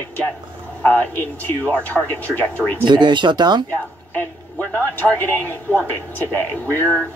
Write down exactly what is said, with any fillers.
get uh, into our target trajectory today. They're going to shut down? Yeah, and we're not targeting orbit today. We're